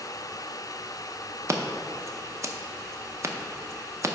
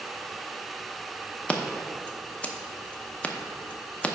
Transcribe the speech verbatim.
(no speech)